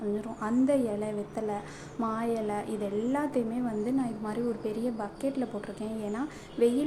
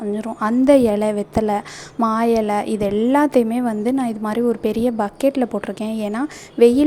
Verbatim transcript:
வந்துடும். அந்த இலை வெத்தலை மா இலை இது எல்லாத்தையுமே வந்து நான் இது மாதிரி ஒரு பெரிய பக்கெட்டில் போட்டிருக்கேன். ஏன்னா வெயில்